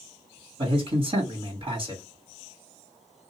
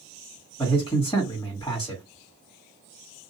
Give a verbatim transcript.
but his consent remained passive.